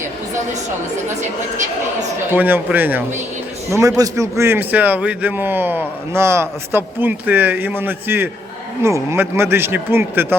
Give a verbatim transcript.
Позалишалися. У нас як батьки приїжджають. Поняв, прийняв. Ми ну ми поспілкуємося, вийдемо на стаб-пункти, іменно ці ну, медичні пункти. Там